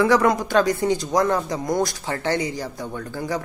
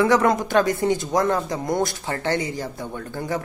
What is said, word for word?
Ganga Brahmaputra basin is one of the most fertile area of the world. Ganga